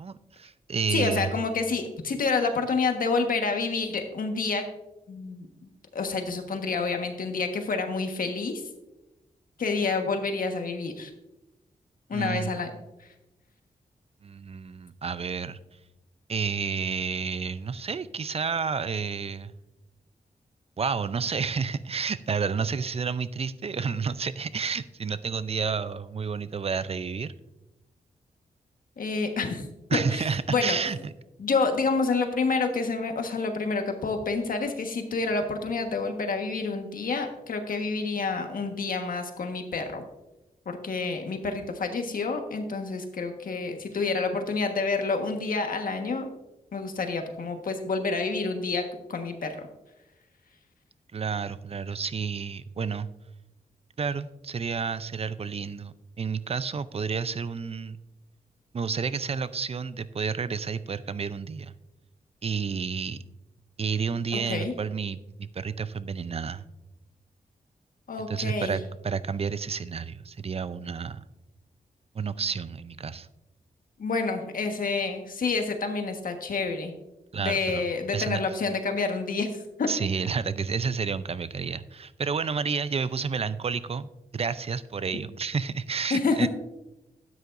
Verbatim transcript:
¿no? Sí, o sea, Eh, como que si, si tuvieras la oportunidad de volver a vivir un día, mm, o sea, yo supondría obviamente un día que fuera muy feliz, ¿qué día volverías a vivir una vez al mm, año? mm, a ver, eh, no sé, quizá, eh, wow, no sé, la verdad, no sé si será muy triste, o no sé si no tengo un día muy bonito para revivir. Eh, bueno, yo, digamos, en lo primero que se me, o sea, lo primero que puedo pensar es que si tuviera la oportunidad de volver a vivir un día, creo que viviría un día más con mi perro, porque mi perrito falleció, entonces creo que si tuviera la oportunidad de verlo un día al año, me gustaría como pues volver a vivir un día con mi perro. Claro, claro, sí, bueno, claro, sería, sería algo lindo. En mi caso podría ser un, me gustaría que sea la opción de poder regresar y poder cambiar un día. Y, y iría un día Ok, en el cual mi, mi perrita fue envenenada. ok. Entonces, para, para cambiar ese escenario, sería una, una opción en mi caso. Bueno, ese, sí, ese también está chévere Claro, pero de, de esa tener no- la opción de cambiar un día. sí, la verdad que sí, ese sería un cambio que haría. Pero bueno, María, ya me puse melancólico. Gracias por ello.